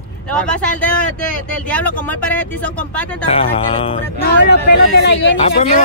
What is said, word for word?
Le voy a pasar el dedo de, de, del diablo, como él parece tizón con pata, entonces que le cubre todo. No, los pelos de la Jenny.